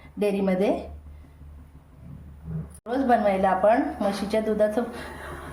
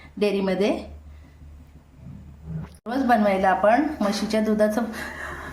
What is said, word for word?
डेअरीमध्ये. रोज बनवायला आपण म्हशीच्या दुधाचं